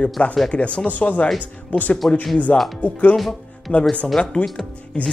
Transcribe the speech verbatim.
Para fazer a criação das suas artes, você pode utilizar o Canva na versão gratuita. Existe